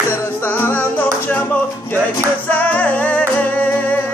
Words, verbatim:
Pero esta noche, amor, ¿qué quieres hacer?